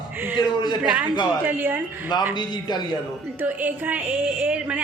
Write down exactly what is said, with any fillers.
Branch Italian নাম দিয়েছি Italiano. তো এখানে এর মানে